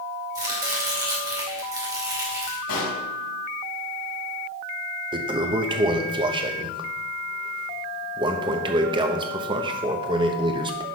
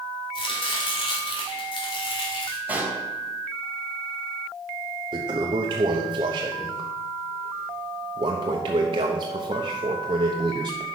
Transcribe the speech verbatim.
The Gerber toilet flushing. one point two eight gallons per flush, four point eight liters